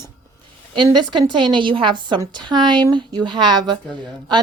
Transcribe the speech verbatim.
In this container, you have some thyme, you have